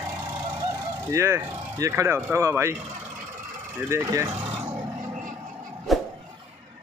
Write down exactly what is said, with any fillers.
ये ये खड़ा होता हुआ भाई, ये देखिए।